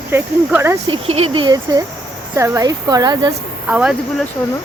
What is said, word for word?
Trekking করা শিখিয়ে দিয়েছে, সারভাইভ করা। জাস্ট আওয়াজগুলো শোনো।